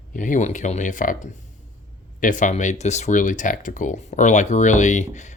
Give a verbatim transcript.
you know, he wouldn't kill me if I if I made this really tactical or like really